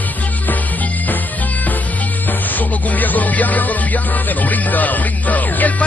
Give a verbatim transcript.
Solo cumbia colombiana, colombiana, te lo brinda, brinda.